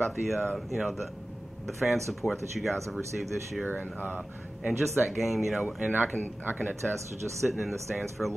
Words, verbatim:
about the uh, you know the the fan support that you guys have received this year, and uh, and just that game, you know, and I can I can attest to just sitting in the stands for a